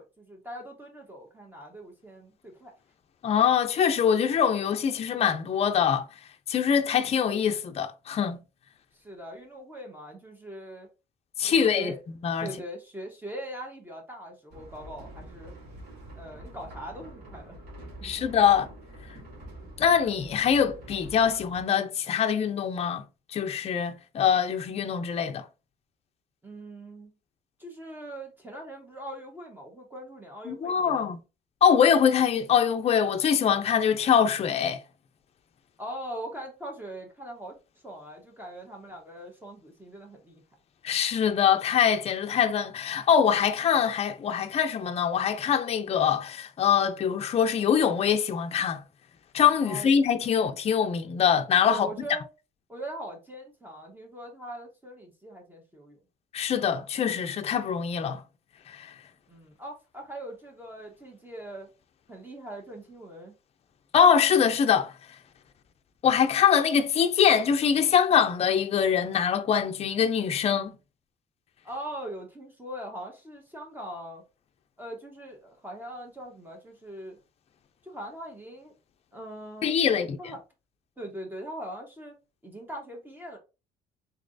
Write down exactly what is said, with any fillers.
就是大家都蹲着走，看哪个队伍先最快。哦，确实，我觉得这种游戏其实蛮多的，其实还挺有意思的。哼，是的，运动会嘛，就是有趣味些，的，而且对对，学学业压力比较大的时候搞搞还是，呃，你搞啥都是很快乐。是的。那你还有比较喜欢的其他的运动吗？就是呃，就是运动之类的。嗯，就是前段时间不是奥运会嘛，我会关注点奥运会。你呢？哦，哦，我也会看运奥运会，我最喜欢看的就是跳水。哦，我感觉跳水看的好爽啊，就感觉他们两个双子星真的很厉害。是的，太简直太赞！哦，我还看还我还看什么呢？我还看那个呃，比如说是游泳，我也喜欢看。张雨霏哦，还挺有挺有名的，拿了对，好多奖。我觉得我觉得他好坚强，听说他生理期还坚持游泳。是的，确实是太不容易了。嗯，哦，啊，还有这个这届很厉害的郑钦文。哦，是的，是的，我还看了那个击剑，就是一个香港的一个人拿了冠军，一个女生。哦，有听说呀，好像是香港，呃，就是好像叫什么，就是就好像他已经，嗯、退役了已经。他好，对对对，他好像是已经大学毕业了。